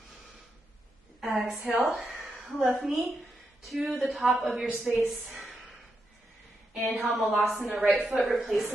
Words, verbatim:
Exhale, left knee to the top of your space. Inhale, Malasana, right foot replaces